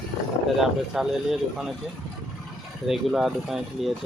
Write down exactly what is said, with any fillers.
ત્યારે આપણે ચાલે લઈએ દુકાનેથી રેગ્યુલર આ દુકાનેથી લઈએ છીએ।